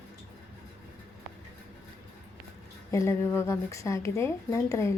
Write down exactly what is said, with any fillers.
ಎಲ್ಲವೂ ಇವಾಗ ಮಿಕ್ಸ್ ಆಗಿದೆ. ನಂತರ